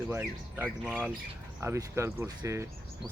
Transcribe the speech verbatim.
ভাই তাজমহল আবিষ্কার করছে